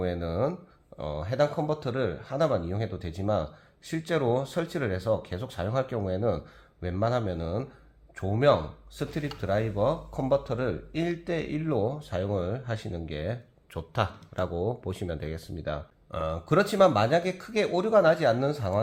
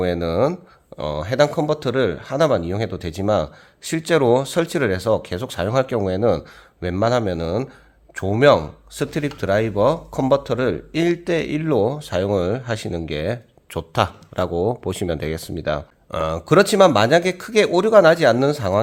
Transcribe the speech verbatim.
경우에는 어, 해당 컨버터를 하나만 이용해도 되지만 실제로 설치를 해서 계속 사용할 경우에는 웬만하면은 조명, 스트립 드라이버, 컨버터를 일 대 일로 사용을 하시는 게 좋다라고 보시면 되겠습니다. 어, 그렇지만 만약에 크게 오류가 나지 않는 상황